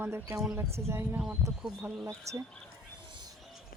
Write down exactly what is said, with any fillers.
আমাদের কেমন লাগছে জানি না, আমার তো খুব ভালো লাগছে।